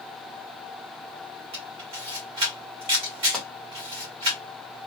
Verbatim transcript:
(no speech)